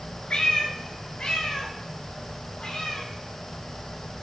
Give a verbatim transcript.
(no speech)